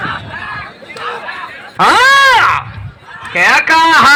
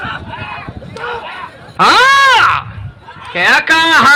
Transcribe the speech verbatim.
కేక